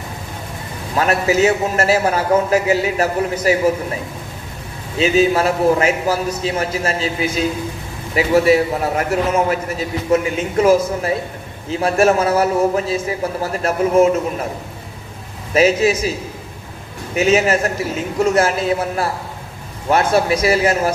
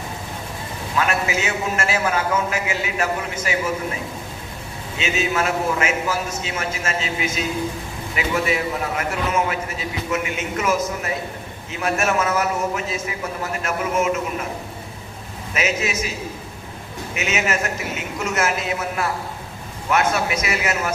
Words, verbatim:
మనకు తెలియకుండానే మన అకౌంట్లోకి వెళ్ళి డబ్బులు మిస్ అయిపోతున్నాయి. ఏది మనకు రైతు బంధు స్కీమ్ వచ్చిందని చెప్పేసి, లేకపోతే మన రైతు రుణమాఫీ వచ్చిందని చెప్పి కొన్ని లింకులు వస్తున్నాయి. ఈ మధ్యలో మన వాళ్ళు ఓపెన్ చేస్తే కొంతమంది డబ్బులు పోగొట్టుకున్నారు. దయచేసి తెలియని అసలు లింకులు కానీ ఏమన్నా వాట్సాప్ మెసేజ్లు కానీ